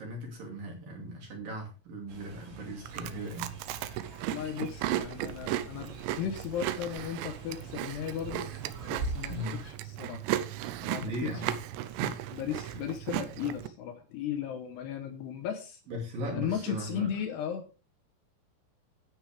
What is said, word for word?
استنى تكسب النهائي يعني اشجعك ضد باريس كده يعني. والله بص انا انا نفسي برضه ان انت تكسب النهائي برضه الصراحه. ليه؟ باريس باريس فرقه تقيله الصراحه، تقيله ومليانه نجوم، بس بس لا الماتش تسعين دقيقه اه